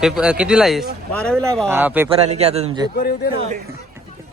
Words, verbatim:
Paper कितीला आहेस? बारावीला. पेपर आले की आता तुमचे?